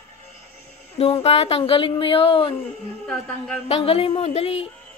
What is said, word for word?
Doon ka, tanggalin mo yun. Tatanggal mo. Tanggalin mo, dali.